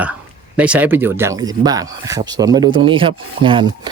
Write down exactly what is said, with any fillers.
ได้ใช้ประโยชน์อย่างอื่นบ้างนะครับส่วนมาดูตรงนี้ครับงาน